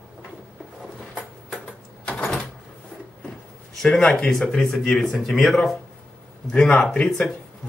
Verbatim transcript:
Ширина кейса тридцать девять сантиметров, длина тридцать,